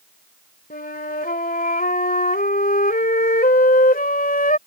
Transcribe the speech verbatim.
(no speech)